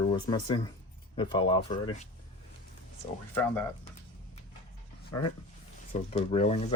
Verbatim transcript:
was missing. It fell off already. So we found that. All right, so the railing is